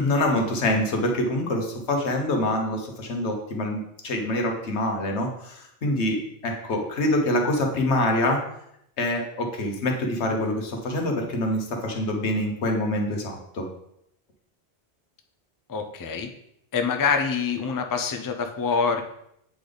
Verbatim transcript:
Non ha molto senso, perché comunque lo sto facendo, ma non lo sto facendo ottimal cioè in maniera ottimale, no, quindi ecco, credo che la cosa primaria è: "Okay, smetto di fare quello che sto facendo perché non mi sta facendo bene in quel momento esatto." Okay. E magari una passeggiata fuori